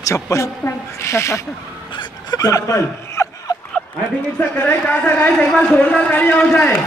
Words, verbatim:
Chappal chappal I think इसका correct answer guys, एक बार जोरदार तालियां हो जाए।